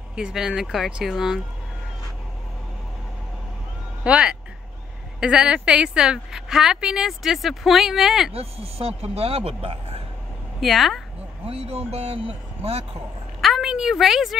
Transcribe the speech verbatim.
He's been in the car too long. What? Is that a face of happiness, disappointment? This is something that I would buy. Yeah? What are you doing buying my car? I mean, you raised me